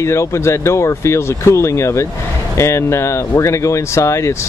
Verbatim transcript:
that opens that door feels the cooling of it. And uh, we're going to go inside. It's